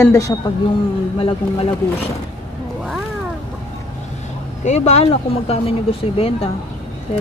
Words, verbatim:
Ganda siya pag yung malagong malago siya. Wow! Kayo bahala kung magkano nyo gusto ibenta.